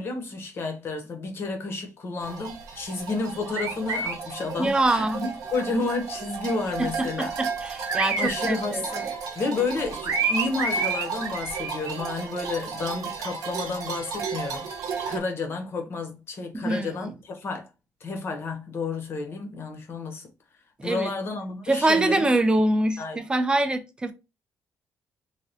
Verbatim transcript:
Biliyor musun şikayetler arasında? Bir kere kaşık kullandım. Çizginin fotoğrafını atmış adam. Ya. Kocaman çizgi var mesela. Ya çok aşırı hasta. Ve böyle iyi markalardan bahsediyorum. Hani böyle dandik kaplamadan bahsetmiyorum. Karaca'dan Korkmaz şey Karaca'dan hmm. Tefal. Tefal ha doğru söyleyeyim. Yanlış olmasın. Buralardan evet. alınmış. Tefal'de de mi öyle olmuş? Yani. Tefal hayret. Tef